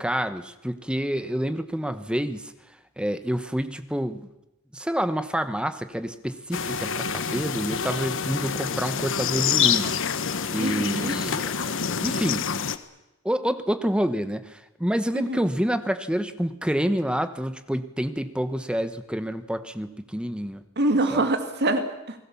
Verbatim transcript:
caros, porque eu lembro que uma vez é, eu fui, tipo, sei lá, numa farmácia que era específica para cabelo e eu tava indo comprar um cortador de unha. E, enfim, o- o- outro rolê, né? Mas eu lembro que eu vi na prateleira, tipo, um creme lá, tava tipo oitenta e poucos reais, o creme era um potinho pequenininho, sabe? Nossa!